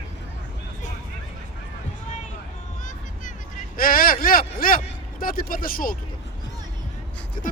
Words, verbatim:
Э, э, Глеб, Глеб, куда ты подошел туда?